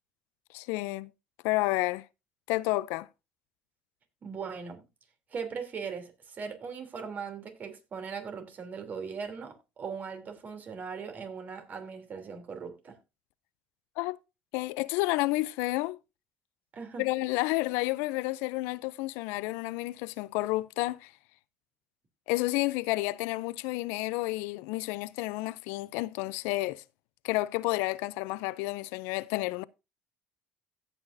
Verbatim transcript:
Sí, pero a ver, te toca. Bueno, ¿qué prefieres? ¿Ser un informante que expone la corrupción del gobierno o un alto funcionario en una administración corrupta? Ok, esto sonará muy feo, pero la verdad yo prefiero ser un alto funcionario en una administración corrupta. Eso significaría tener mucho dinero y mi sueño es tener una finca, entonces creo que podría alcanzar más rápido mi sueño de tener una.